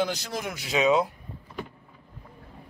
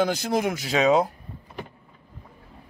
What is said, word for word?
신호 좀 주세요.